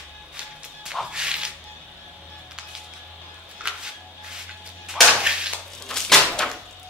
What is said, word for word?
(no speech)